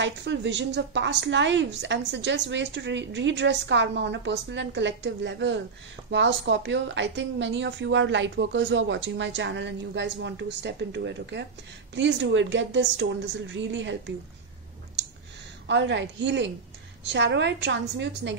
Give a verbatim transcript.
insightful visions of past lives and suggests ways to re redress karma on a personal and collective level. Wow, Scorpio, I think many of you are light workers who are watching my channel and you guys want to step into it, okay? Please do it. Get this stone. This will really help you. Alright, healing. Charoite transmutes negative